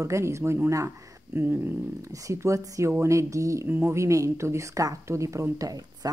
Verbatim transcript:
l'organismo in una mh, situazione di movimento, di scatto, di prontezza.